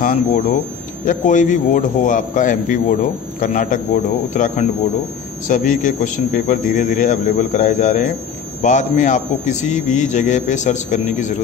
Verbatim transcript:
Rajasthan board हो या कोई भी बोर्ड हो, आपका एमपी बोर्ड हो, कर्नाटक बोर्ड हो, उत्तराखंड बोर्ड हो, सभी के क्वेश्चन पेपर धीरे धीरे अवेलेबल कराए जा रहे हैं। बाद में आपको किसी भी जगह पे सर्च करने की जरूरत